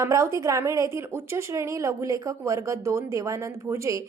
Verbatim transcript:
अमरावती ग्रामीण येथील उच्च श्रेणी लघुलेखक वर्ग दोन देवानंद भोजे